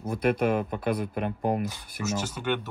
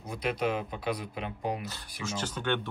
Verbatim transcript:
Вот это показывает прям полностью сигнал. Честно говоря,